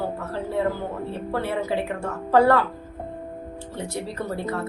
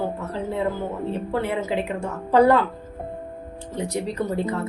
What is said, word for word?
பகல் நேரமோ எப்போ நேரம் கிடைக்கிறதோ அப்பெல்லாம் உங்களை ஜெபிக்கும்படிக்காக